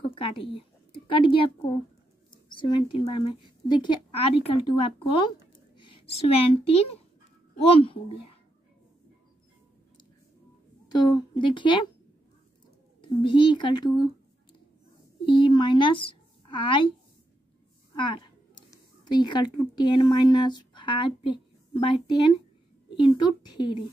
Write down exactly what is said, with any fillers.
को काटिए तो कट गया आपको सेवनटीन बार में। तो देखिए आर इक्वल टू आपको सेवनटीन ओम हो गया। तो देखिए भी equal to E minus I R तो equal to ten minus five by ten into three